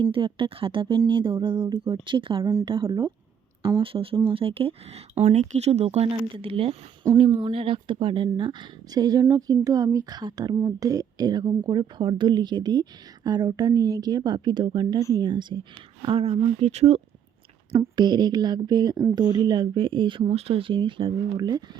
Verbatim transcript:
কিন্তু একটা খাতা পেন নিয়ে দৌড়াদৌড়ি করছি। কারণটা হলো আমার শ্বশুরমশাইকে অনেক কিছু দোকান আনতে দিলে উনি মনে রাখতে পারেন না, সেই জন্য কিন্তু আমি খাতার মধ্যে এরকম করে ফর্দ লিখে দিই আর ওটা নিয়ে গিয়ে বাপি দোকানটা নিয়ে আসে। আর আমার কিছু পেরেক লাগবে, দড়ি লাগবে, এই সমস্ত জিনিস লাগবে বলে